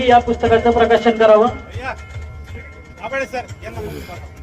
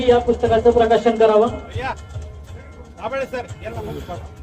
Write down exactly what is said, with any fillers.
या पुस्तकाचं प्रकाशन करावं.